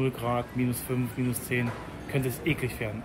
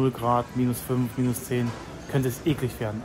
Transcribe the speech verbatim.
null Grad, minus fünf, minus zehn, könnte es eklig werden.